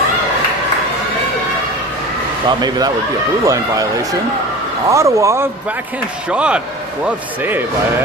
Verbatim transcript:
Thought maybe that would be a blue line violation. Ottawa backhand shot. Glove save by